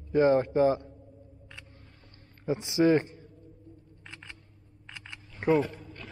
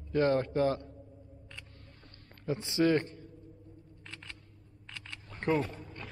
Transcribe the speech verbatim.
Yeah, like that. That's sick. Cool.